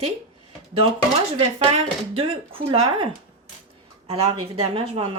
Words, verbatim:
Donc, moi, je vais faire deux couleurs. Alors, évidemment, je vais en